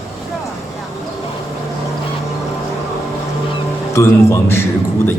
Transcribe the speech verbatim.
敦煌石窟的